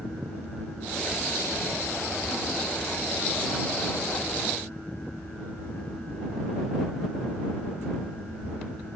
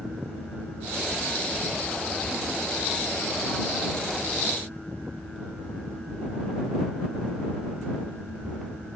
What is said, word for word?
(no speech)